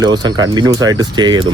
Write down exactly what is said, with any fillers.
ദിവസം കണ്ടിന്യൂസ് ആയിട്ട് സ്റ്റേ ചെയ്തു.